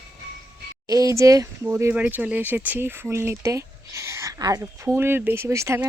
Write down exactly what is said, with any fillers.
এই যে বৌদির বাড়ি চলে এসেছি ফুল নিতে। আর ফুল বেশি বেশি থাকলে